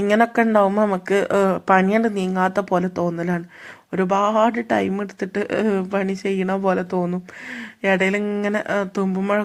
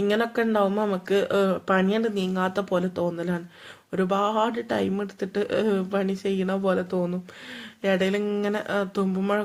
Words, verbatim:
ഇങ്ങനൊക്കെ ഉണ്ടാവുമ്പോൾ നമുക്ക് പണിയുണ്ട് നീങ്ങാത്ത പോലെ തോന്നലാണ്. ഒരുപാട് ടൈം എടുത്തിട്ട് പണി ചെയ്യണ പോലെ തോന്നും. ഇടയിൽ ഇങ്ങനെ തുമ്പുമ്പോൾ